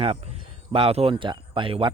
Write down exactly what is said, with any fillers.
ครับบ่าวโทนจะไปวัด